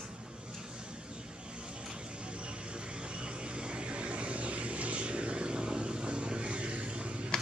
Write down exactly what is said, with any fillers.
(no speech)